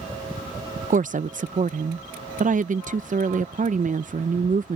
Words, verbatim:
Of course, I would support him, but I had been too thoroughly a party man for a new movement.